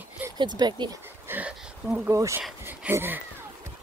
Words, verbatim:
It's Becky. Oh my gosh.